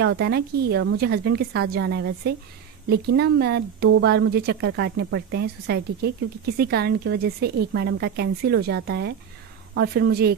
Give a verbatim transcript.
क्या होता है ना कि मुझे हस्बैंड के साथ जाना है वैसे, लेकिन ना मैं दो बार मुझे चक्कर काटने पड़ते हैं सोसाइटी के, क्योंकि किसी कारण की वजह से एक मैडम का कैंसिल हो जाता है और फिर मुझे एक